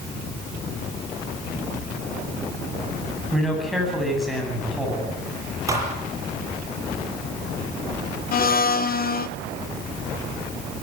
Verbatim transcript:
Renault carefully examined the hole.